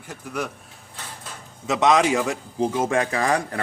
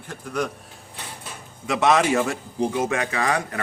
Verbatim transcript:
to the the body of it will go back on, and